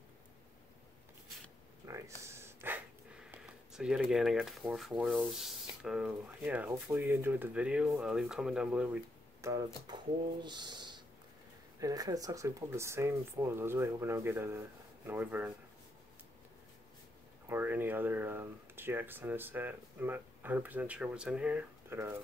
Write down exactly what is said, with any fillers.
Nice. So yet again, I got four foils. So yeah, hopefully you enjoyed the video. Uh, leave a comment down below what you thought of the pulls. And it kind of sucks we pulled the same foils. I was really hoping I would get a Noivern or any other um, G X in this set. I'm not one hundred percent sure what's in here, but uh,